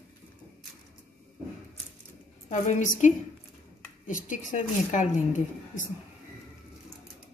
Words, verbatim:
अब हम इसकी स्टिक से निकाल लेंगे।